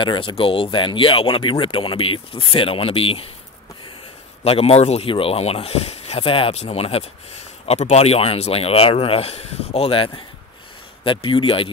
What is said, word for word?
better as a goal than, yeah, I want to be ripped, I want to be fit, I want to be like a Marvel hero, I want to have abs, and I want to have upper body arms, like uh, all that, that beauty idea.